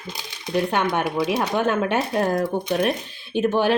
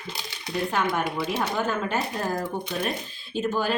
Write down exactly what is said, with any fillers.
ഇതൊരു സാമ്പാർ പൊടി. അപ്പോൾ നമ്മുടെ കുക്കർ ഇതുപോലെ